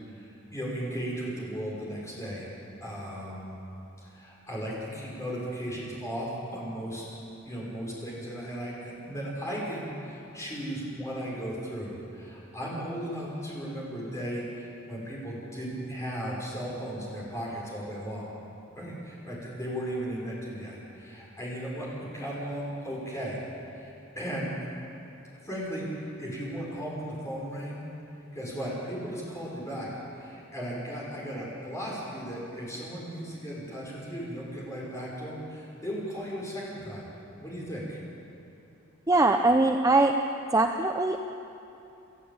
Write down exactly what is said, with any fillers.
you know, engage with the world the next day. Um, I like to keep notifications off on most, you know, most things, and, and, I, and then I can choose when I go through. I'm old enough to remember a day when people didn't have cell phones in their pockets all day long, right? Right? They weren't even invented yet. And you know what? We got along okay. And frankly, if you weren't home when the phone rang, guess what? People just called you back. And I got I got a philosophy that if someone needs to get in touch with you and you don't get right back to them, they will call you a second time. What do you think? Yeah, I mean, I definitely